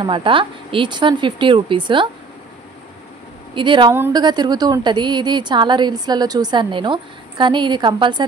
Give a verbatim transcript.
అన్నమాట. Each one fifty rupees. ఇది రౌండ్గా తిరుగుతూ ఉంటుంది. ఇది చాలా రీల్స్లలో చూశాను నేను, కానీ ఇది కంపల్సరీ